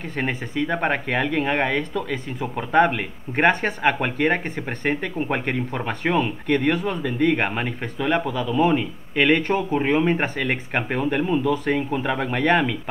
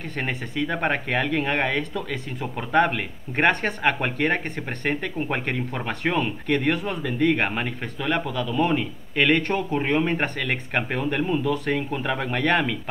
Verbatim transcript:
que se necesita para que alguien haga esto es insoportable. Gracias a cualquiera que se presente con cualquier información. Que Dios los bendiga, manifestó el apodado Money. El hecho ocurrió mientras el ex campeón del mundo se encontraba en Miami.